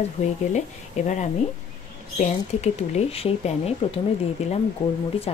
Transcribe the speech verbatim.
হয়ে গেলে এবার আমি প্যান থেকে তুলে সেই প্যানে প্রথমে দিয়ে দিলাম গোলমরিচ